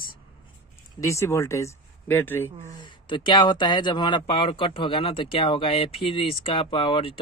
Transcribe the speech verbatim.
DC voltage battery. तो क्या होता है जब हमारा पावर कट होगा ना तो क्या होगा, ये फिर इसका पावर